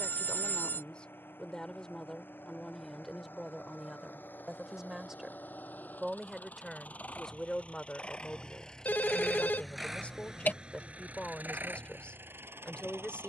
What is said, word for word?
Erected on the mountains, with that of his mother on one hand and his brother on the other. Death of his master. Ptolemy had returned to his widowed mother at Mobile, and knew nothing of the misfortune that had befallen his mistress, until he received